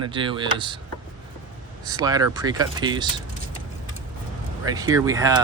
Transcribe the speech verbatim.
To do is slide our pre-cut piece. Right here we have